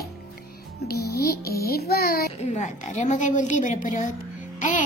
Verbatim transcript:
D A one. आता रमा काय बोलते बरं परत?